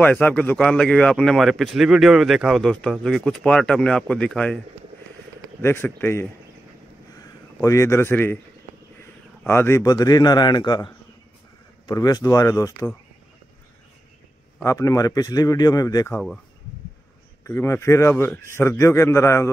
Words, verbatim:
भाई साहब की दुकान लगी हुई है, आपने हमारे पिछली वीडियो में भी देखा हो दोस्तों, जो कि कुछ पार्ट हमने आपको दिखाए, देख सकते हैं ये। और ये इधर श्री आदि बद्री नारायण का प्रवेश द्वार है दोस्तों, आपने हमारे पिछली वीडियो में भी देखा होगा, क्योंकि मैं फिर अब सर्दियों के अंदर आया हूँ।